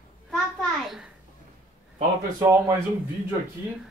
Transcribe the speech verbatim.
Papai. Fala pessoal, mais um vídeo aqui